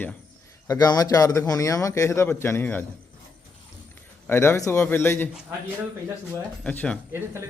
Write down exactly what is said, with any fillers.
ਗਾਵਾਂ ਚਾਰ ਦਿਖਾਉਣੀਆਂ ਵਾ, ਕਿਸੇ ਦਾ ਬੱਚਾ ਨਹੀਂ ਹੈਗਾ ਅੱਜ। ਇਹਦਾ ਵੀ ਸੂਆ ਪਹਿਲਾਂ ਹੀ ਜੀ? ਹਾਂਜੀ ਇਹਦਾ ਵੀ ਪਹਿਲਾ ਸੂਆ ਹੈ। ਅੱਛਾ ਇਹਦੇ ਥੱਲੇ